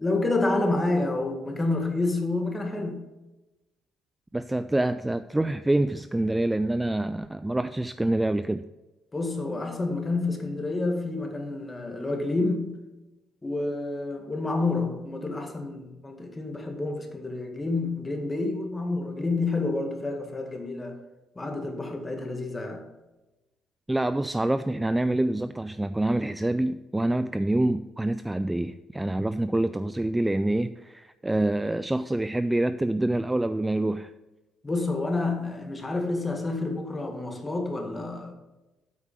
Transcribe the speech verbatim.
لو كده تعالى معايا، ومكان رخيص ومكان حلو. بس هت... هت... هتروح فين في اسكندريه؟ لان انا ما روحتش اسكندريه قبل كده. بص، هو احسن مكان في اسكندريه في مكان آه، اللي هو جليم و... والمعموره. هما دول احسن منطقتين بحبهم في اسكندريه، جليم جليم باي والمعموره. جليم دي حلوه برضه، فيها كافيهات جميله، وقعده البحر بتاعتها لذيذه يعني. لا بص، عرفني احنا هنعمل ايه بالظبط عشان اكون عامل حسابي، وهنقعد كام يوم وهندفع قد ايه. يعني عرفني كل التفاصيل دي، لان ايه، آه شخص بيحب يرتب الدنيا الاول قبل ما يروح. بص، هو انا مش عارف لسه هسافر بكره مواصلات ولا